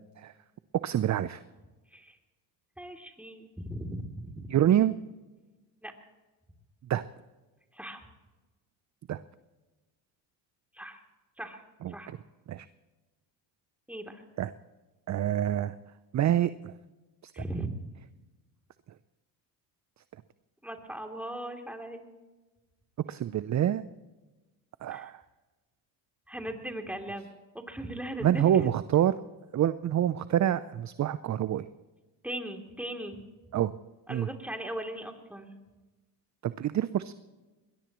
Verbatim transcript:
أقسم بالله عارف. ايش في؟ يورانيوم؟ لا. ده صح. ده صح صح صح. أوكي ماشي. ايه بقى؟ آه. آه. ما هي استنى استنى ما تصعبهاش عليا. أقسم بالله هندمك على اللعبة، اقسم بالله من هو هندمك. مختار من هو مخترع المصباح الكهربائي؟ تاني تاني أو انا ما مم. جبتش عليه اولاني اصلا. طب اديله فرصة.